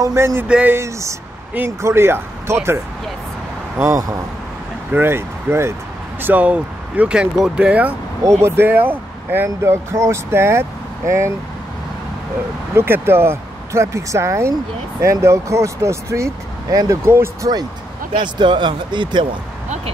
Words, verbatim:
How many days in Korea total? Yes. yes. Uh-huh. Great, great. So you can go there, over yes. there, and uh, cross that, and uh, look at the traffic sign, yes. and uh, cross the street, and uh, go straight. Okay. That's the uh, Itaewon. Okay.